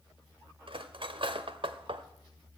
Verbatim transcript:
(no speech)